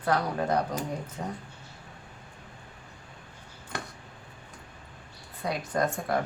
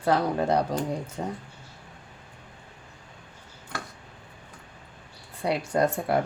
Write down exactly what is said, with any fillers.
चांगलं दाबून घ्यायचं. साईडचं असं काढून